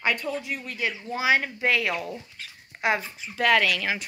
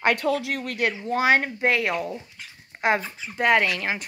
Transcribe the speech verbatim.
I told you we did one bale of bedding, and I'm